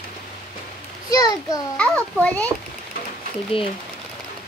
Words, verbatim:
Sugar. I will put it. Sige.